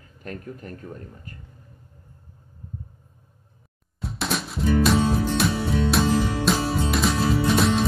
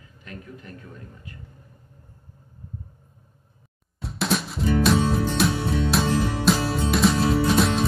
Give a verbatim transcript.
Thank you. Thank you very much.